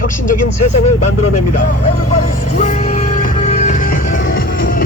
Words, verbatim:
혁신적인 세상을 만들어냅니다.